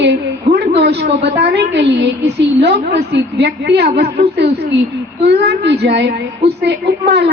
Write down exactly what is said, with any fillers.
गुण दोष को बताने के लिए किसी लोक प्रसिद्ध व्यक्ति या वस्तु से उसकी तुलना की जाए, उससे उपमा